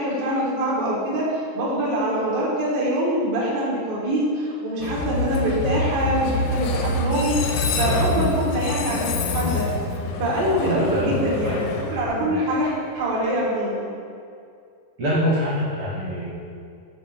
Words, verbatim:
حاجة فعلًا صعبة أو كده، بافضل على مدار كذا يوم باحلم بكوابيس ومش حاسة إن أنا مرتاحة ومش حاسة بصحة في نومي، فبافضل مُقلَقة يعني على الحال ده. فأنا متضررة جدًا يعني بافكر على كل حاجة حواليّا تبوظ. لأ، هو فعلًا يعني